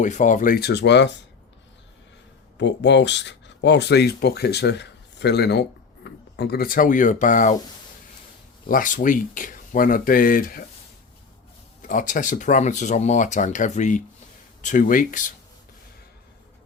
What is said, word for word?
forty-five litres worth. But whilst whilst these buckets are filling up, I'm going to tell you about last week when I did. I test the parameters on my tank every two weeks.